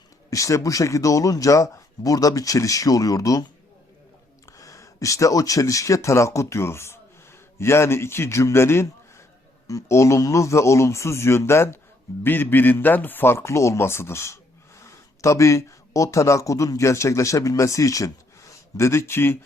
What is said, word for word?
İşte bu şekilde olunca burada bir çelişki oluyordu. İşte o çelişkiye tenakkut diyoruz. Yani iki cümlenin olumlu ve olumsuz yönden birbirinden farklı olmasıdır. Tabi o tenakkudun gerçekleşebilmesi için dedik ki